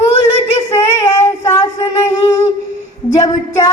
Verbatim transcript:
फूल जिसे एहसास नहीं जब